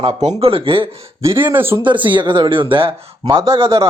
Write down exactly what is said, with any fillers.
ஆனால் பொங்கலுக்கு திடீர்னு சுந்தர் சி இயக்கத்தில் வெளிவந்த மதகத